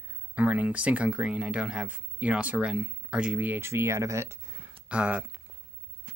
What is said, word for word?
I'm running sync on green. I don't have, you can also run R G B H V out of it. Uh,